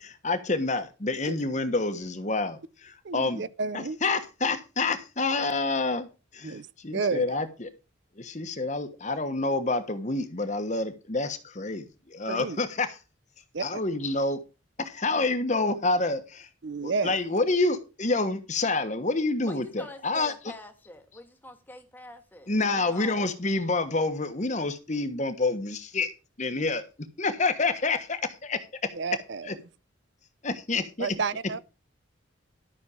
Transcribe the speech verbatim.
I cannot. The innuendos is wild. Um, Yeah, it's she good. said I can. She said I. I don't know about the wheat, but I love it. That's crazy. Uh, Crazy. I Yeah, don't even know. I don't even know how to. yeah. Like, what do you, yo, Silent? What do you do We with just that? gonna I skate past it. We just gonna skate past it. Move Nah, we don't on. speed bump over. We don't speed bump over shit in here. Yes. But Diana,